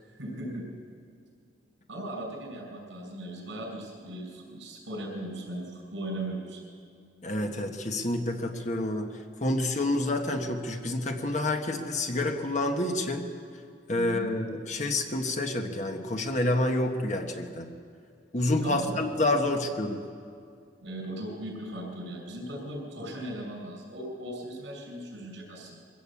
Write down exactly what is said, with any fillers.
Ama arada gene yapmak lazım. Yani biz bayağıdır e, spor yapmıyoruz. Yani futbol oynamıyoruz. Evet evet, kesinlikle katılıyorum ona. Kondisyonumuz zaten çok düşük. Bizim takımda herkes bir de sigara kullandığı için Hı hı. e, şey sıkıntısı yaşadık yani. Koşan eleman yoktu gerçekten. Uzun paslar Tamam. zar zor çıkıyorduk. Evet, o çok büyük bir faktör yani. Bizim takımda bir koşan eleman lazım. O olsa bizim her şeyimiz çözülecek aslında.